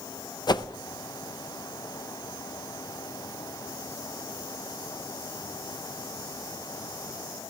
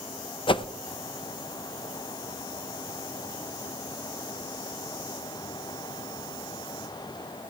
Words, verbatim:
(no speech)